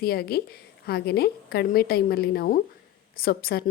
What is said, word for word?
ಜಾಸ್ತಿಯಾಗಿ ಹಾಗೆಯೇ ಕಡಿಮೆ ಟೈಮಲ್ಲಿ ನಾವು ಸೊಪ್ಪು ಸಾರನ್ನ